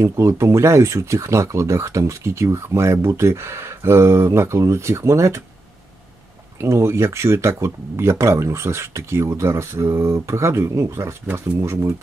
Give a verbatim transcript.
Інколи помиляюсь у цих накладах, там скільки їх має бути е, накладу цих монет. Ну, якщо і так, от я правильно все ж таки от зараз е, пригадую, ну, зараз, власне, можемо